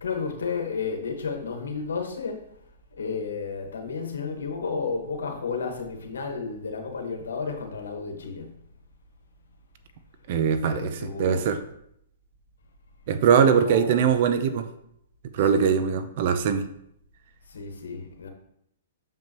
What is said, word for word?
Creo que usted, eh, de hecho, en dos mil doce, eh, también, si no me equivoco, Boca jugó la semifinal de la Copa Libertadores contra la U de Chile. Eh, parece, debe Uh, ser. Es probable porque ahí teníamos buen equipo. Es probable que hayamos llegado a la semi. sí, sí.